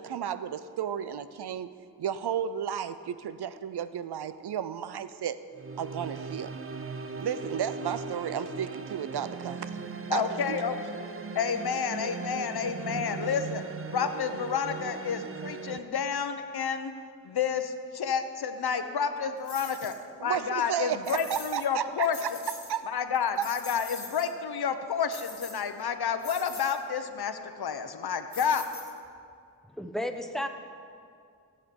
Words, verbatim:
come out with a story and a change, your whole life, your trajectory of your life, your mindset are gonna shift. Listen, that's my story. I'm sticking to it, Doctor Cox. Okay, okay. Amen, amen, amen. Listen, Prophetess Veronica is preaching down in this chat tonight. Prophetess Veronica, my what God, it's breakthrough your portion. My God, my God, it's breakthrough your portion tonight. My God, what about this masterclass? My God. Baby, stop.